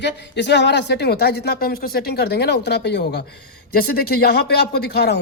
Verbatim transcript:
ठीक है। इसमें हमारा सेटिंग होता है, जितना पे हम इसको सेटिंग कर देंगे ना उतना पे ये होगा। जैसे देखिए यहाँ पे आपको दिखा रहा हूँ